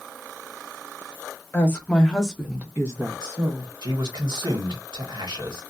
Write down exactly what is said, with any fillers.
Ask my husband, is that so? He was consumed to ashes.